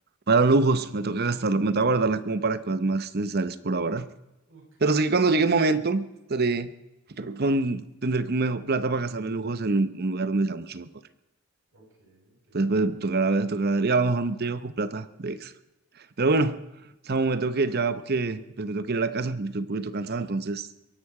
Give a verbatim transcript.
Para lujos, me toca gastarla, me toca guardarla como para cosas más necesarias por ahora. Pero sé que cuando llegue el momento, tendré, con, tendré como plata para gastarme en lujos en un, un lugar donde sea mucho mejor. Ok, Entonces, pues, tocará, tocará, y a lo mejor no tengo con plata de extra. Pero bueno, Samu, me tengo que ir ya porque pues, me tengo que ir a la casa, me estoy un poquito cansado, entonces